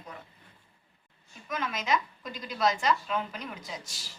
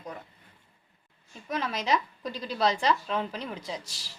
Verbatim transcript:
போகிறோம். இப்போ நம்ம இதை குட்டி குட்டி பால்ஸாக ரவுண்ட் பண்ணி முடிச்சாச்சு.